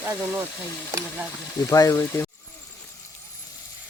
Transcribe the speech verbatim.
એ ભાઈ હોય તે